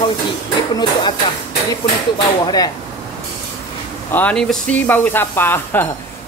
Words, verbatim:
Kunci. Ini penutup atas. Ini penutup bawah dah. Ah, ni besi baru siapa.